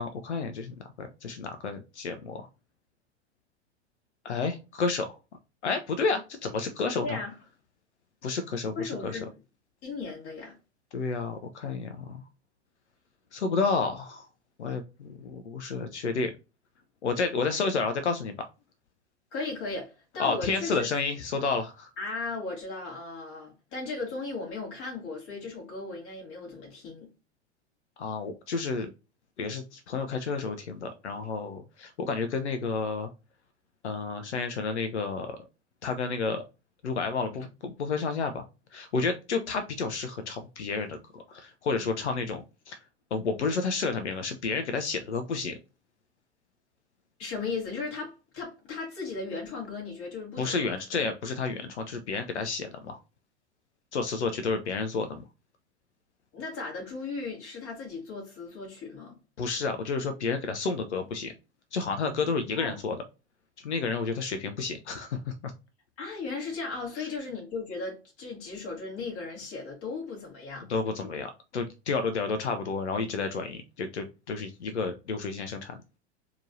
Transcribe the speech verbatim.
啊，我看一眼这是哪个，这是哪个节目？哎，歌手，哎，不对啊，这怎么是歌手呢？啊、不是歌手，不是歌手，今年的呀。对呀、啊，我看一眼啊，搜不到，我也不是很确定，我再我再搜一搜，然后再告诉你吧。可以可以。哦，天赐的声音搜到了。啊，我知道啊、呃，但这个综艺我没有看过，所以这首歌我应该也没有怎么听。啊，我就是也是朋友开车的时候听的，然后我感觉跟那个，嗯、呃，单依纯的那个，他跟那个如果爱忘了不不不分上下吧。我觉得就他比较适合唱别人的歌，或者说唱那种，呃，我不是说他适合唱别人的歌，是别人给他写的歌不行。什么意思？就是他他他自己的原创歌，你觉得就是不？不是原，这也不是他原创，就是别人给他写的嘛，作词作曲都是别人做的嘛。那咋的？朱玉是他自己作词作曲吗？不是啊，我就是说别人给他送的歌不行，就好像他的歌都是一个人做的，就那个人我觉得他水平不行。啊，原来是这样啊、哦，所以就是你就觉得这几首就是那个人写的都不怎么样，都不怎么样，都调都调都差不多，然后一直在转音，就就都是一个流水线生产。